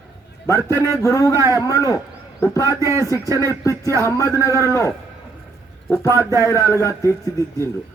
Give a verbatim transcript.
భర్తనే గురువుగా అమ్మను ఉపాధ్యాయ శిక్షణ ఇప్పించి అహ్మద్ నగర్ లో ఉపాధ్యాయురాలుగా తీర్చిదిద్దిండు.